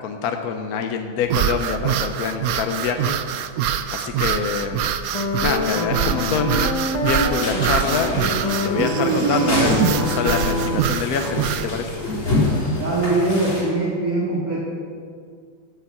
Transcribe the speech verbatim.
contar con alguien de Colombia para poder planificar un viaje. Así que, nada, te agradezco un montón el tiempo y la charla. Te voy a dejar contando a ver cómo sale la planificación del viaje, ¿te parece?